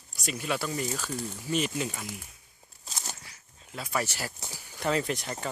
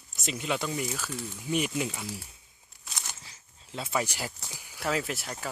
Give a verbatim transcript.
สิ่งที่เราต้องมีก็คือมีดหนึ่งอันและไฟแช็กถ้าไม่ไฟแช็กก็